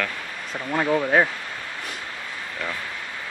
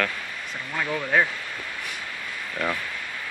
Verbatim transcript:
So I don't want to go over there. Yeah.